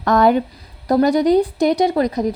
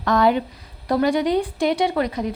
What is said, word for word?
আর তোমরা যদি স্টেটের পরীক্ষা দিতে